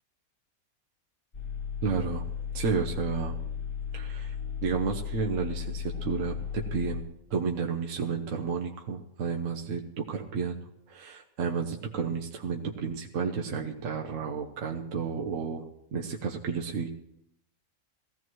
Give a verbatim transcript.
Claro, sí, o sea, digamos que en la licenciatura te piden dominar un instrumento armónico, además de tocar piano, además de tocar un instrumento principal, ya sea guitarra o canto, o en este caso que yo soy